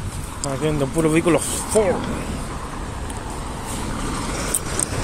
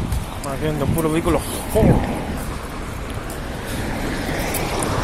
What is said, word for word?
haciendo puro vehículos Ford.